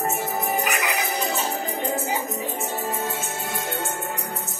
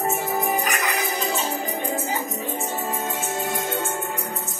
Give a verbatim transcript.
(no speech)